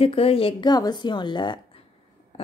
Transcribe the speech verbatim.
இதுக்கு எக் அவசியம் இல்லை.